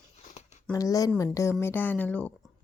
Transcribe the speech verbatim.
มันเล่นเหมือนเดิมไม่ได้นะลูก